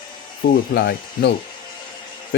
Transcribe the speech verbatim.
Fu replied, "No.